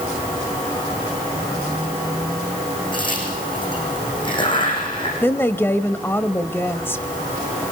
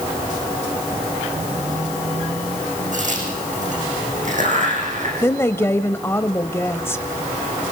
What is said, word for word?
Then they gave an audible gasp.